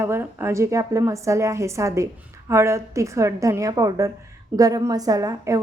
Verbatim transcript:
त्यावर जे काही आपले मसाले आहे साधे हळद, तिखट, धनिया पावडर, गरम मसाला एवढं